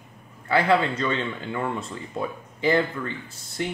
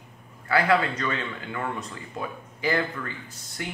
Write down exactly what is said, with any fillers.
I have enjoyed them enormously, but every single